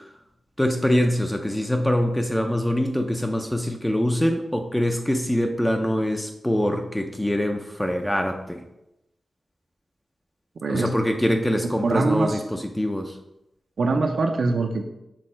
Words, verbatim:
Tu experiencia, o sea, que si sea para que se vea más bonito, que sea más fácil que lo usen, o crees que sí de plano es porque quieren fregarte, o sea, Pues porque quieren que les por compres nuevos ambas, dispositivos. por ambas partes, porque